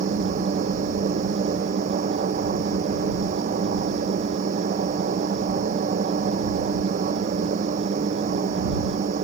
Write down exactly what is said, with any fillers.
(no speech)